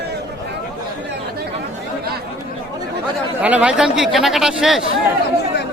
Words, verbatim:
তাহলে ভাইজান কি কেনাকাটা শেষ?